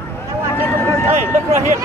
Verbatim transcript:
Hey, look right here.